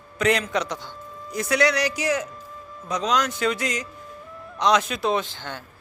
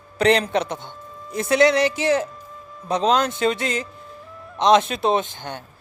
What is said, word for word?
प्रेम करता था, इसलिए नहीं कि भगवान शिव जी आशुतोष हैं।